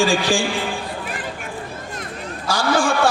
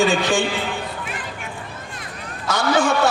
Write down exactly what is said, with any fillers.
রেখেই আল্লাহ